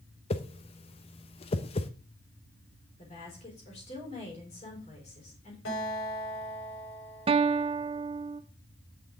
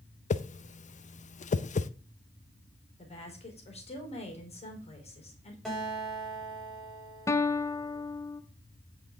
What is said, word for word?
The baskets are still made in some places, and